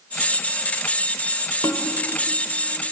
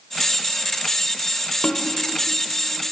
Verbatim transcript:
(no speech)